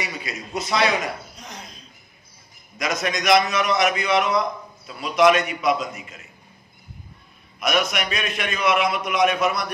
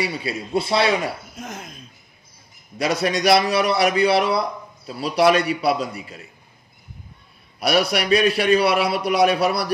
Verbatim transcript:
कहिड़ी गुसायो न दरस निज़ामी वारो अरबी वारो आहे त मुताले जी पाबंदी करे। हज़रत साईं बेर शरीफ़ रहमतुल्लाह अलैहि फरमाइनि